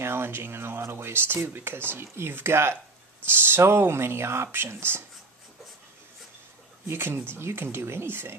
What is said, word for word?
challenging in a lot of ways too, because you, you've got so many options. You can you can do anything.